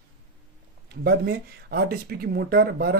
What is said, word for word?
बाद में आठ एच पी की मोटर बारह